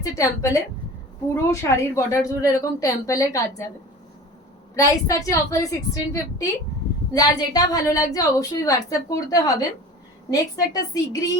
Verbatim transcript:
টেম্পলের পুরো শাড়ির বর্ডার জুড়ে এরকম টেম্পলের কাজ যাবে। প্রাইস থাকছে অফারে সিক্সটিন ফিফটি। যার যেটা ভালো লাগছে অবশ্যই হোয়াটসঅ্যাপ করতে হবে। নেক্সট একটা সি গ্রিন